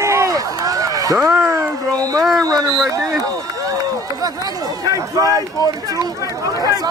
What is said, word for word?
Dang, grown man running right there. Okay, forty-two.